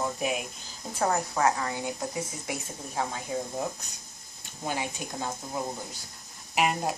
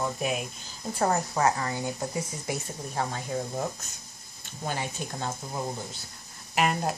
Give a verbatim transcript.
all day until I flat iron it. But this is basically how my hair looks when I take them out the rollers. And I